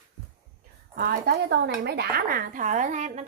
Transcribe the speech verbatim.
Rồi tới cái tô này mới đã nè. Trời ơi,